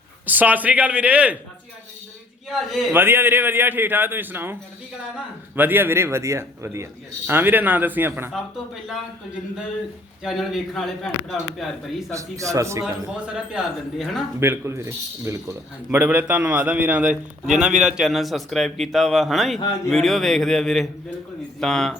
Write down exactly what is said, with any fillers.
ਸਤਿ ਸ੍ਰੀ ਅਕਾਲ ਵੀਰੇ। ਵਧੀਆ ਵੀਰੇ ਵਧੀਆ ਠੀਕ ਠਾਕ ਤੁਸੀਂ ਸੁਣਾਓ? ਵਧੀਆ ਵੀਰੇ ਵਧੀਆ ਵਧੀਆ। ਹਾਂ ਵੀਰੇ ਨਾਂ ਦੱਸੀ ਆਪਣਾ। ਸਭ ਤੋਂ ਪਹਿਲਾਂ ਕੁਲਜਿੰਦਰ ਚੈਨਲ ਵੇਖਣ ਵਾਲੇ ਭੈਣ ਭਰਾ ਨੂੰ ਪਿਆਰ ਭਰੀ ਸਤਿ ਸ੍ਰੀ ਅਕਾਲ। ਤੁਹਾਨੂੰ ਬਹੁਤ ਸਾਰਾ ਪਿਆਰ ਦਿੰਦੇ ਹਨਾ। ਬਿਲਕੁਲ ਵੀਰੇ ਬਿਲਕੁਲ ਬੜੇ ਬੜੇ ਧੰਨਵਾਦ ਆ ਵੀਰਾਂ ਦਾ ਜਿਨ੍ਹਾਂ ਵੀਰਾਂ ਚੈਨਲ ਸਬਸਕ੍ਰਾਈਬ ਕੀਤਾ ਵਾ ਹਨਾ ਜੀ, ਵੀਡੀਓ ਵੇਖਦੇ ਆ ਵੀਰੇ। ਤਾਂ